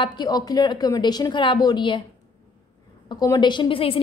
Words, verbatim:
आपकी ocular accommodation ख़राब हो रही है, अकोमोडेशन भी सही से